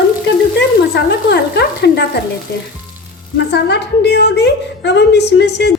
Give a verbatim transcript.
बंद कर देते हैं, मसाला को हल्का ठंडा कर लेते हैं। मसाला ठंडी हो गई, अब हम इसमें से